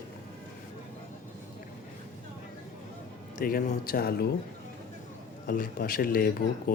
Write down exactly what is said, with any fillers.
তো এখানে হচ্ছে আলু, আলুর পাশে লেবু।